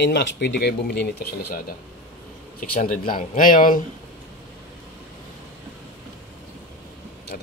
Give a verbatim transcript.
Max, pwede kayo bumili nito sa Lazada. six hundred lang. Ngayon,